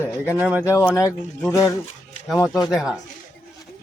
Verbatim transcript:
এখানের মধ্যে অনেক জোরের ক্ষমতা দেখা